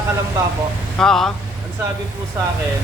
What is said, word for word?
Kalamba po. Oo. Ang sabi po sa akin,